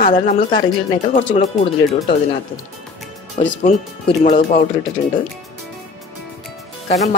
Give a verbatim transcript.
അതാണ് നമ്മൾ കറിയിലിടുന്നേക്കാൾ കുറച്ചും കൂടെ കൂടുതലിടും കേട്ടോ. ഇതിനകത്ത് ഒരു സ്പൂൺ കുരുമുളക് പൗഡർ ഇട്ടിട്ടുണ്ട്. കാരണം